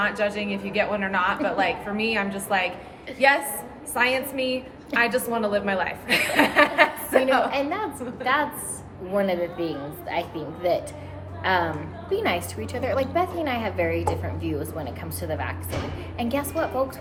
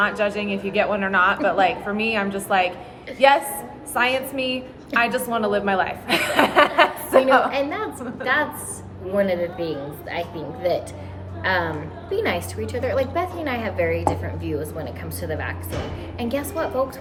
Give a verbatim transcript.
Not judging if you get one or not, but like for me, I'm just like, yes, science me. I just want to live my life. So. You know, and that's that's one of the things I think that um, be nice to each other. Like Bethany and I have very different views when it comes to the vaccine. And guess what, folks?